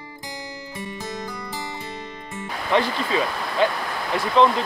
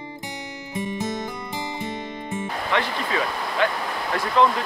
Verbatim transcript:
Ah, j'ai kiffé, ouais. Ouais, j'ai pas honte de